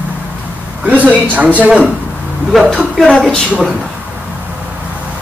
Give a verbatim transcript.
그래서 이 장생은 우리가 특별하게 취급을 한다.